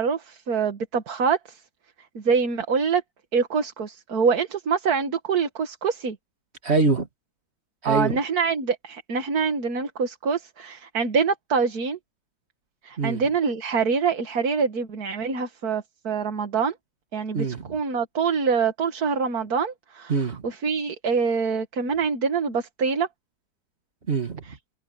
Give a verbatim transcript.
معروف بطبخات زي ما اقولك الكسكس. هو انتوا في مصر عندكم الكسكسي؟ ايوه اه ايوه نحن عند نحن عندنا الكسكس، عندنا الطاجين، مم. عندنا الحريرة. الحريرة دي بنعملها في في رمضان، يعني مم. بتكون طول طول شهر رمضان. مم. وفي آه كمان عندنا البسطيلة. مم.